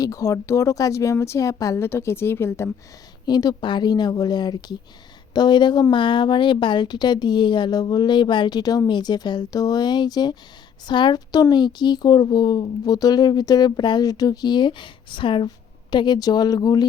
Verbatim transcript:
এই ঘর দুয়ারও কাচবে, আমি বলছি হ্যাঁ পারলে তো কেচেই ফেলতাম, কিন্তু পারি না বলে আর কি। তো এই দেখো মা আবার এই বালতিটা দিয়ে গেল, বললো এই বালতিটাও মেজে ফেল। তো এই যে সার্ফ তো নেই, কী করব, বোতলের ভিতরে ব্রাশ ঢুকিয়ে সার্ফটাকে জল গুলি